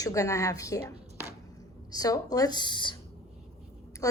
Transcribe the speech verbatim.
you're gonna have here. So let's